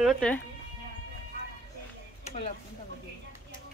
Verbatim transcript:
Con la punta me